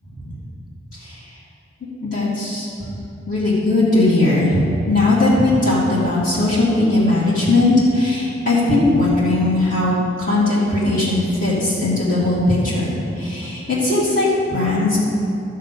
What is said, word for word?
That's really good to hear. Now that we talked about social media management, I've been wondering how content creation fits into the whole picture. It seems like brands